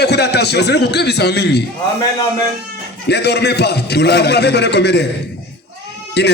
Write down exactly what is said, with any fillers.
Beaucoup d'attention. Amen, amen. Ne dormez pas. Vous l'avez donné combien d'heures?